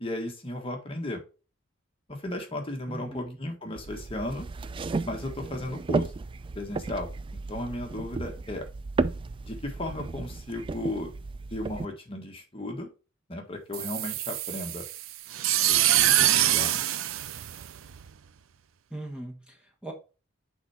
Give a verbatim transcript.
e aí sim eu vou aprender. No fim das contas demorou um Uhum. pouquinho, começou esse ano, mas eu estou fazendo o curso presencial. Então a minha dúvida é: de que forma eu consigo ter uma rotina de estudo, né, para que eu realmente aprenda esse esse idioma? Uhum. Ó